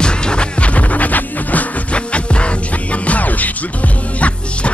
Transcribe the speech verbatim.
House.